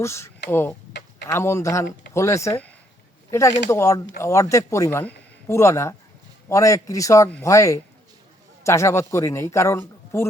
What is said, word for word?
ও আমন ধান ফলেছে। এটা কিন্তু অর্ধেক পরিমাণ, পুরো না। অনেক কৃষক ভয়ে চাষাবাদ করি নেই, কারণ পূর্বে